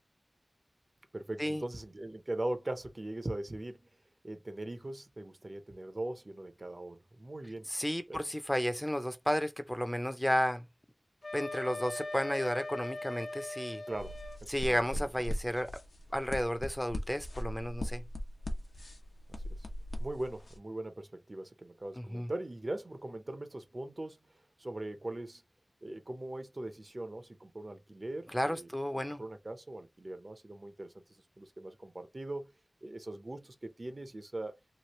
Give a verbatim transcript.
Perfecto. Sí. Entonces, en que dado caso que llegues a decidir, eh, tener hijos, te gustaría tener dos y uno de cada uno. Muy bien. Sí, por si fallecen los dos padres, que por lo menos ya entre los dos se puedan ayudar económicamente si Claro, es si llegamos a importante. fallecer a alrededor de su adultez, por lo menos, no sé. Así es. Muy bueno, muy buena perspectiva esa que me acabas de Ujú. comentar, y gracias por comentarme estos puntos sobre cuál es, eh, cómo es tu decisión, ¿no? Si comprar un alquiler, Claro, eh, estuvo o bueno. comprar una casa o alquiler, ¿no? Ha sido muy interesante esos puntos que me has compartido, e esos gustos que tienes y esa